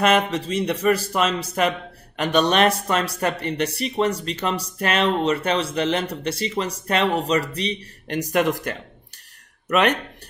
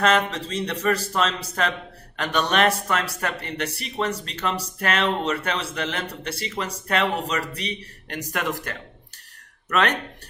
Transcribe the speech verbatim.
path between the first time step and the last time step in the sequence becomes tau, where tau is the length of the sequence, tau over d instead of tau, right?